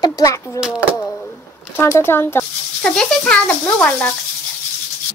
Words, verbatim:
the black room. Dun, dun, dun, dun. So this is how the blue one looks.